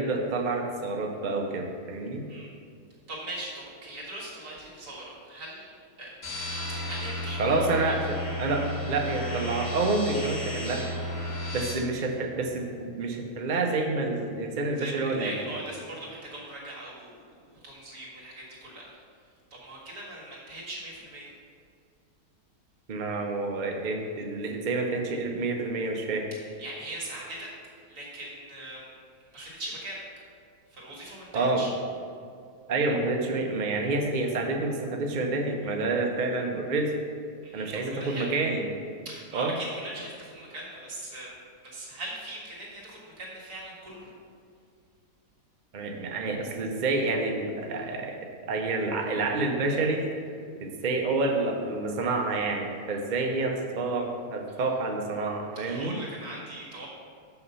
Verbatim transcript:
تقدر تطلع تصورات بقى وكده فاهمني. طب ماشي، طب اوكي هي دلوقتي طلعت لي ثغرة، هل آه، هل هي خلاص بتحلها انا ولا؟ انا لا هي مطلعه اه ممكن كمان تحلها، بس مش هتحل بس مش هتحلها زي ما الانسان زي البشري هو اللي الإنسان اه يعملها. لازم برضه محتاجة مراجعة و... وتنظيم والحاجات دي كلها. طب ما هو كده ما ما انتهتش مية في المية. ما هو ال- ال- زي ما كانتش مية في المية مش فاهم. يعني هي ساعدتك لكن آه، ما خدتش مكانك، فالوظيفة ما انتهتش. اه ايوه ما خدتش مي- ما يعني هي هي ساعدتني بس ما خدتش مكاني، ما ده فعلا رزق. انا مم، مش طب عايزها ما ده تاخد حلو. مكاني. ما هو اكيد اه كلنا مش عايزين تاخد مكاننا، بس بس هل في امكانيه ان هي تاخد مكاننا فعلا كله؟ يعني اصل ازاي يعني آه، هي الع- العقل البشري ازاي هو اللي صنعها يعني، فازاي هي تتفوق تتفوق على اللي صنعها طب هقول لك، فاهمني. انا عندي توقع.